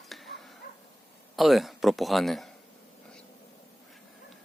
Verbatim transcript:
Але про погане